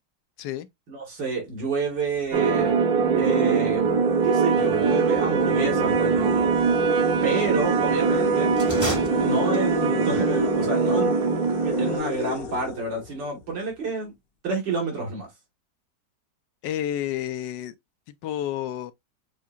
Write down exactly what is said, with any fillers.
Sí. No sé, llueve, eh, qué sé yo, llueve hamburguesa, por ejemplo. Pero, obviamente, no en, o sea, no en, en una gran parte, ¿verdad? Sino ponerle que tres kilómetros nomás. Eh, tipo.